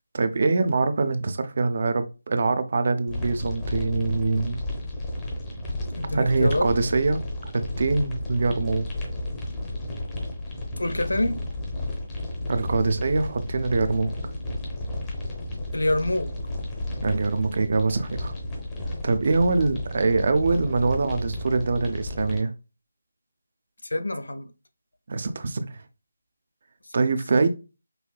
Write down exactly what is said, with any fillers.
طيب ايه هي المعركة اللي انتصر فيها العرب العرب على البيزنطيين؟ هل هي اختيارات. القادسية، حطين، اليرموك؟ قول كده تاني. القادسية، حطين، اليرموك. اليرموك. اليرموك إجابة صحيحة. طب ايه هو ال... إيه أول من وضع دستور الدولة الإسلامية؟ سيدنا محمد. عليه الصلاة والسلام. طيب في أي